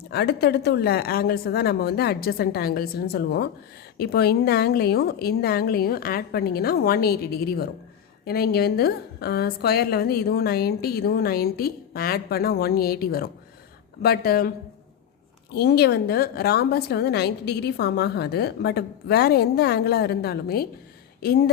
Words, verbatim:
அடுத்தடுத்து உள்ள ஆங்கிள்ஸை தான் நம்ம வந்து அட்ஜசன்ட் ஆங்கிள்ஸ்னு சொல்லுவோம். இப்போ இந்த ஆங்கிளையும் இந்த ஆங்கிளையும் ஆட் பண்ணிங்கன்னா ஒன் எயிட்டி டிகிரி வரும். ஏன்னா இங்கே வந்து ஸ்கொயரில் வந்து இதுவும் நைன்ட்டி இதுவும் நைன்ட்டி ஆட் பண்ணால் ஒன் எயிட்டி வரும். பட்டு இங்கே வந்து ராம்பஸில் வந்து நைன்ட்டி டிகிரி ஃபார்ம் ஆகாது. பட் வேறு எந்த ஆங்கிளாக இருந்தாலுமே இந்த